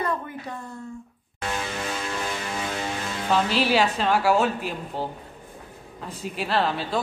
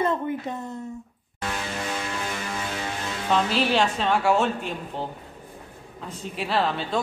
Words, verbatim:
la agüita. Familia, se me acabó el tiempo. Así que nada, me toca.